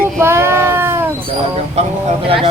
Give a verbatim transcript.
Bags! Talagang pang, talagang